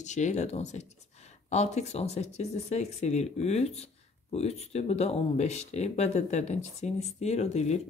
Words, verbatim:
iki elədi on səkkiz. altı x on səkkizdirsə x eləyir üç. Bu üçdür, bu da on beşdir. Bu ədədlərdən kiçiyini istəyir, o da eləyir